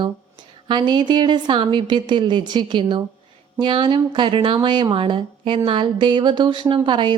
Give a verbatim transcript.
അനീതിയുടെ സാമീപ്യത്തിൽ ലജ്ജിക്കുന്നു. ജ്ഞാനം കരുണാമയമാണ്, എന്നാൽ ദൈവദൂഷണം പറയുന്ന